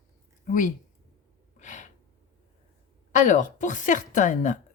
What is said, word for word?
Oui. Alors, pour certaines,